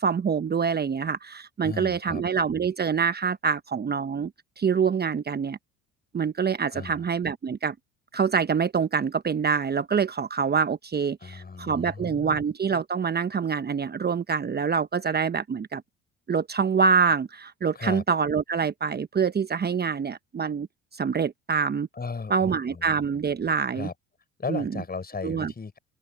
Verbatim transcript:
from home ด้วย อะไรอย่างเงี้ยค่ะ มัอนก็า เลยทครัำใบ ห้เราไม่ได้เจอหน้าค่าตาของน้องที่ร่วมงานกันเนี่ย มันก็เลยอาจอจะทำให้า แบบเหมือนกับเข้าใจกันไม่ตรงกันก็เป็นได้ เราก็เลยขอเขาว่า โอเค อ๋ขอแบบ หนึ่ง อ วันที่เราต้องมานั่งทำงานอันเนี้ยร่วมกัน แล้วเราก็จะได้แบบเหมือนกับลดช่องว่าง ลดขั้นครับ ตอน ลดอะไรไป เพื่อที่จะให้งานเนี่ยมันสำเร็จตามเอเป้าหมาย อ ตาม ๆ ๆ คdeadline รับ แล้วหลังจอืม ากเราใช้ววิ่า ธี